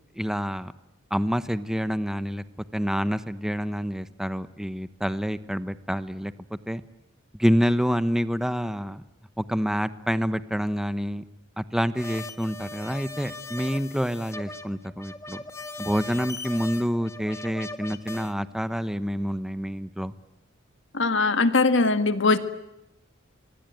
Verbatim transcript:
ఇలా అమ్మ సెట్ జేయడం గానీ, లేకపోతే నాన్న సెట్ జేయడం గానీ జేస్తారు. ఈ తల్లే ఇక్కడ బెట్టాలి, లేకపోతే గిన్నెలు అన్నీ గూడా ఒక మ్యాట్ పైన బెట్టడం గానీ, అట్లాంటివి జేస్తూ ఉంటారు గదా! అయితే మీ ఇంట్లో ఎలా జేసుకుంటారు ఇప్పుడు? భోజనంకి ముందు చేసే చిన్న చిన్న ఆచారాలేమేమున్నాయి మీ ఇంట్లో? ఆ! అంటారు గదండీ! భోజ